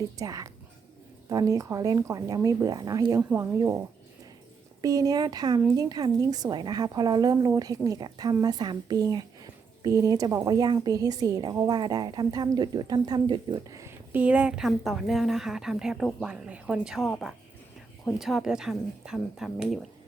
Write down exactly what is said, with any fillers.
บริจาคตอนนี้ขอเล่นก่อนยังไม่เบื่อเนาะยังหวงอยู่ปีนี้ทำยิ่งทำยิ่งสวยนะคะพอเราเริ่มรู้เทคนิคอะทำมาสามปีไงปีนี้จะบอกว่าย่างปีที่สี่แล้วก็ว่าได้ทำทำหยุดหยุดทำทำหยุดหยุดปีแรกทำต่อเนื่องนะคะทำแทบทุกวันเลยคนชอบอะคนชอบจะทำทำทำไม่หยุด